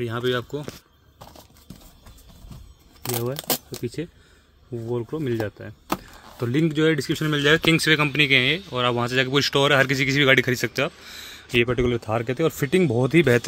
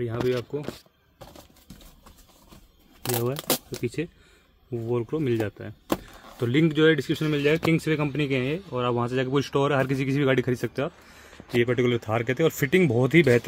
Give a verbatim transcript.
यहाँ पे आपको दिया हुआ है तो पीछे वॉल क्रो मिल जाता है। तो लिंक जो है डिस्क्रिप्शन में मिल जाएगा। किंग्सवे कंपनी के हैं ये और आप वहाँ से जाकर कोई स्टोर है, हर किसी किसी भी गाड़ी खरीद सकते हो आप। ये पर्टिकुलर थार कहते हैं और फिटिंग बहुत ही बेहतरीन